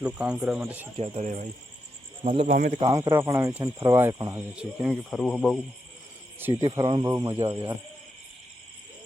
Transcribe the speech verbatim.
એટલું કામ કરવા માટે શીખ્યા હતા રે ભાઈ. મતલબ અમે તો કામ કરવા પણ આવે છે અને ફરવાય પણ આવે છે, કેમ કે ફરવું બહુ સિટી ફરવાનું બહુ મજા આવે યાર.